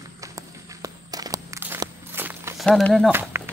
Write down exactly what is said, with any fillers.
sao lên lên nọ